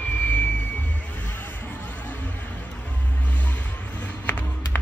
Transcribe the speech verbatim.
(no speech)